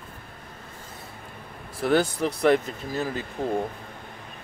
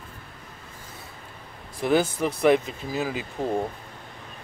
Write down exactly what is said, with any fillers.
So this looks like the community pool.